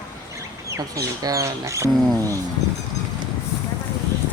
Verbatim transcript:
ครับส่วนนี้ก็นะครับ